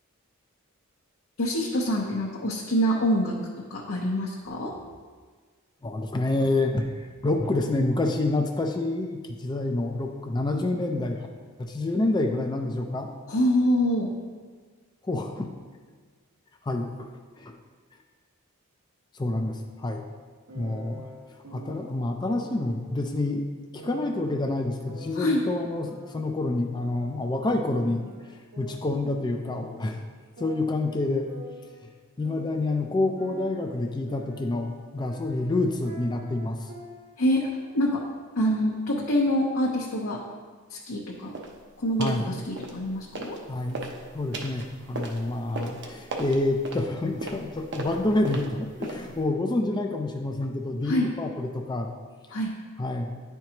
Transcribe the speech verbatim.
よしひとさんってなんかお好きな音楽とかありますか？あですね、ロックですね、昔懐かしい時代のロック、ななじゅうねんだい、はちじゅうねんだいぐらいなんでしょうか。ほう。ほう。はい、そうなんです。はい。もう、あたらまあ、新しいの別に聞かないというわけじゃないですけど、自然とあのその頃に、あのまあ若い頃に打ち込んだというか、そういう関係で、いまだにあの高校大学で聞いた時のがそういうルーツになっています。へえ、なんか、あの、特定のアーティストが好きとか、この曲が好はい。きとかありますか？はい、そうですね。あの、まあ、えーっと、ちょっとバンド名で言うと、もうご存知ないかもしれませんけど、ディープパープルとか、はい。はい。